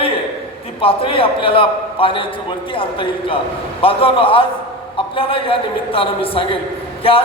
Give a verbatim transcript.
ती पातळी आपल्याला पाण्याची वरती आणता येईल का? बांधवांनो, आज आपल्याला या निमित्तानं मी सांगेल की